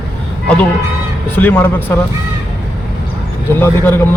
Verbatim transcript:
ಅದು ವಸೂಲಿ ಮಾಡ್ಬೇಕು ಸರ್. ಜಿಲ್ಲಾಧಿಕಾರಿ ಗಮನ